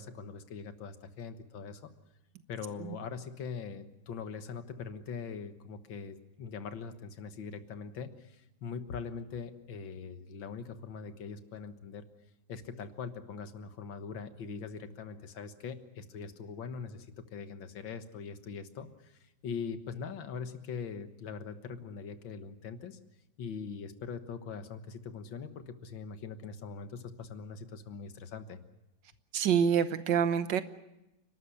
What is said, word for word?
cuando ves que llega toda esta gente y todo eso. Pero Sí. ahora sí que tu nobleza no te permite como que llamarle la atención así directamente. Muy probablemente eh, la única forma de que ellos puedan entender es que tal cual te pongas una forma dura y digas directamente, ¿sabes qué? Esto ya estuvo bueno, necesito que dejen de hacer esto y esto y esto. Y pues nada, ahora sí que la verdad te recomendaría que lo intentes y espero de todo corazón que sí te funcione porque pues sí me imagino que en este momento estás pasando una situación muy estresante. Sí, efectivamente.